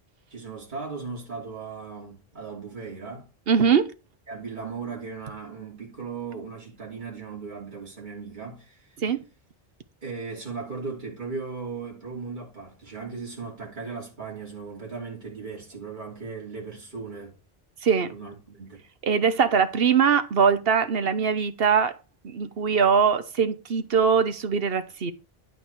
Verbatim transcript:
Ci sono stato, sono stato a, ad Albufeira Mhm. e a Villamora, che è una, un piccolo, una cittadina, diciamo, dove abita questa mia amica. Sì. E sono d'accordo con te, è proprio, è proprio un mondo a parte. Cioè, anche se sono attaccati alla Spagna, sono completamente diversi, proprio anche le persone, Sì. fondamentalmente. Ed è stata la prima volta nella mia vita in cui ho sentito di subire razzi